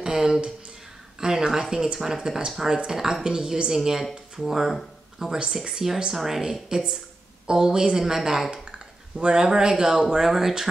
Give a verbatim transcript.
and I don't know, I think it's one of the best products, and I've been using it for over six years already. It's always in my bag. Wherever I go, wherever I travel,